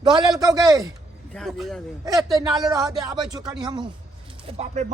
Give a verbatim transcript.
गहलेल कहो गए ए ते नाल रह दे आबै छु कनी हम ए बाप रे।